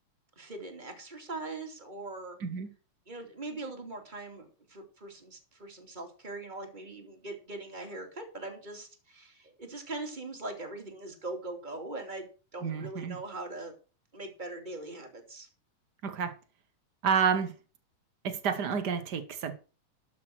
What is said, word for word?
fit in exercise or, Mhm. you know, maybe a little more time for for some s for some self-care, you know, like, maybe even get getting a haircut, but I'm just it just kinda seems like everything is go, go, go, and I don't really Mhm. know how to make better daily habits. Okay. Um, it's definitely gonna take some